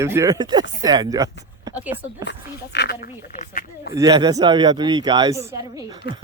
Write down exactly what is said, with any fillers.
If you're just sand. Okay, so this, see, that's what we gotta read. Okay, so this. Yeah, that's why we have to read, guys. Okay, we gotta read.